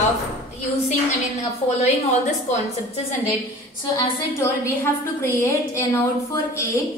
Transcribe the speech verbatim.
of using, I mean, uh, following all these concepts, isn't it? So as I told, we have to create a node for A